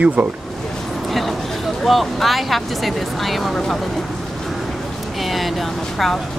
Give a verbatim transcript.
You vote. Well, I have to say this. I am a Republican, and I'm a proud